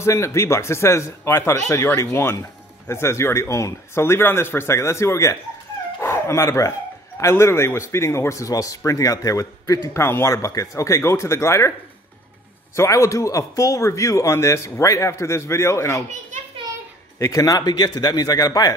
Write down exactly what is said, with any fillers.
V-Bucks. It says, oh, I thought it said you already won. It says you already own. So leave it on this for a second. Let's see what we get. I'm out of breath. I literally was feeding the horses while sprinting out there with fifty pound water buckets. Okay, go to the glider. So I will do a full review on this right after this video, and I'll... It cannot be gifted. That means I gotta buy it.